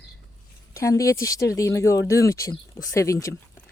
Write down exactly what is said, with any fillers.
Kendi yetiştirdiğimi gördüğüm için bu sevincim.